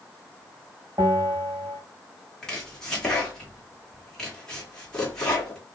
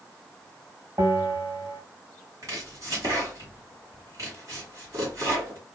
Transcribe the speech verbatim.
(no speech)